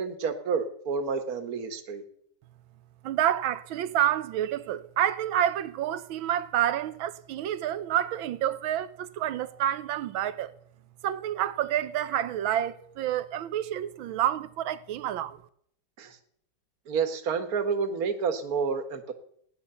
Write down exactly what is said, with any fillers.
chapter for my family history. And that actually sounds beautiful. I think I would go see my parents as teenager, not to interfere, just to understand them better. Something I forget they had life, fear, ambitions long before I came along. Yes, time travel would make us more empath-